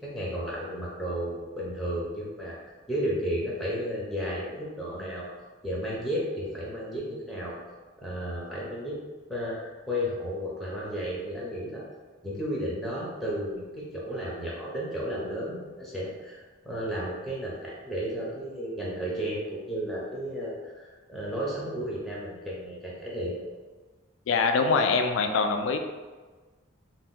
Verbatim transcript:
Các ngày còn lại thì mặc đồ bình thường nhưng mà với điều kiện nó phải, ơ, dài đến mức độ nào, giờ mang dép thì phải mang dép như thế nào, ờ, phải mang dép, ơ, quai hậu hoặc là mang giày thì anh nghĩ là những cái quy định đó từ những cái chỗ làm nhỏ đến chỗ làm lớn nó sẽ, ơ, là một cái nền tảng để cho cái ngành thời trang cũng như là cái, ơ, ờ, lối sống của Việt Nam mình càng ngày càng cải thiện. Dạ, đúng rồi, em hoàn toàn đồng ý.